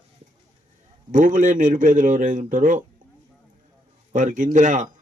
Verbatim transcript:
భూమి లేని నిరుపేదలు ఎవరైతే ఉంటారో వారికి ఇందిరా